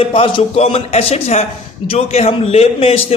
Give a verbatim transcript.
पास जो common acids हैं जो कि हम लैब में